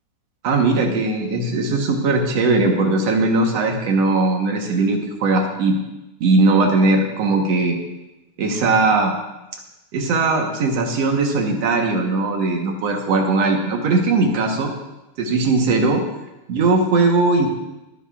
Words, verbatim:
Ah, mira que es- eso es súper chévere, porque o sea, al menos sabes que no, no eres el único que juega y, y no va a tener como que esa, esa sensación de solitario, ¿no? De no poder jugar con alguien, ¿no? Pero es que en mi caso, te soy sincero, yo juego